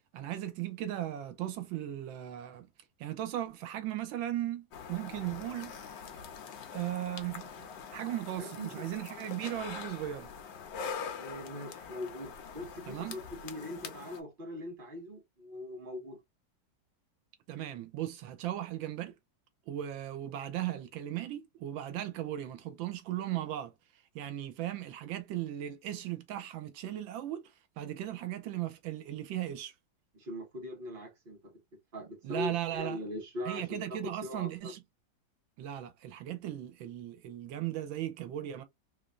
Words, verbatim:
انا عايزك تجيب كده طاسه في ال يعني طاسه في حجم مثلا، ممكن نقول آم، حجم متوسط، مش عايزين حاجه كبيره ولا حاجه صغيره. آه، ماشي موجود. بص في تمام. خطوات كتير، انت تعالى واختار اللي انت عايزه وموجود. تمام، بص هتشوح الجمبري و- وبعدها الكاليماري وبعدها الكابوريا، ما تحطهمش كلهم مع بعض. يعني فاهم، الحاجات اللي القشر بتاعها متشال الاول، بعد كده الحاجات اللي مف... اللي فيها قشر. مش المفروض يا ابني العكس؟ انت بتدفع لا بتسوي لا لا الحاجه اللي لا، القشرها هي عشان كده تاخد كده اصلا سوا اكتر. القشر. لا لا، الحاجات ال... ال... الجامده زي الكابوريا